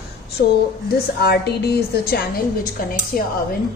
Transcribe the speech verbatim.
So this R T D is the channel which connects your oven